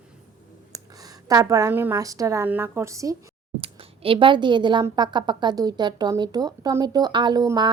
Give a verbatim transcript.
তারপর আমি মাছটা রান্না করছি। এবার দিয়ে দিলাম পাকা পাকা দুইটা টমেটো টমেটো আলু মাছ